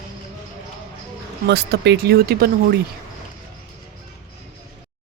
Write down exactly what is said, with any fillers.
मस्त पेटली होती पण होळी.